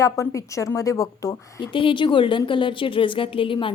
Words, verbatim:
आपण पिक्चर मध्ये बघतो. इथे ही जी गोल्डन कलरची ड्रेस घातलेली